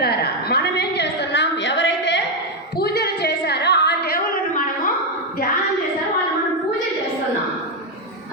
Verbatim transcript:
మనం ఏం చేస్తున్నాం? ఎవరైతే పూజలు చేశారో ఆ దేవుళ్ళని మనము ధ్యానం చేశారో వాళ్ళు మనం పూజ చేస్తున్నాం.